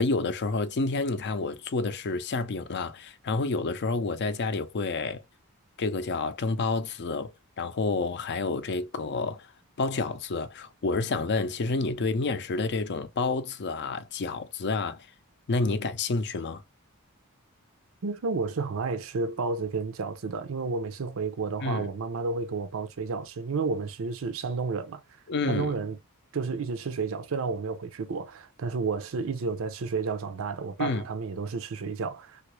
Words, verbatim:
有的时候，今天你看我做的是馅儿饼啊，然后有的时候我在家里会这个叫蒸包子，然后还有这个包饺子。我是想问，其实你对面食的这种包子啊、饺子啊，那你感兴趣吗？其实我是很爱吃包子跟饺子的，因为我每次回国的话，我嗯妈妈都会给我包水饺吃，因为我们其实是山东人嘛，山东嗯人就是一直吃水饺。虽然我没有回去过，但是我是一直有在吃水饺长大的，我爸爸嗯他们也都是吃水饺。